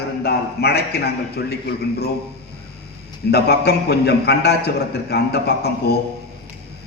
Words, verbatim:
இருந்தால் மழைக்கு நாங்கள் சொல்லிக் கொள்கின்றோம், இந்த பக்கம் கொஞ்சம் கண்டாச்சுவரத்திற்கு அந்த பக்கம் போ,